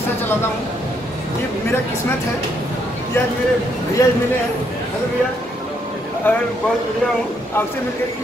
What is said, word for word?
से चलाता हूँ, ये मेरा किस्मत है। ये आज मेरे भैया मिले हैं। हेलो भैया, बहुत बढ़िया हूँ आपसे मिलकर।